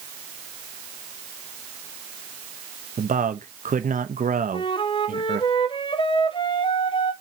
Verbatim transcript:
The bug could not grow in earth.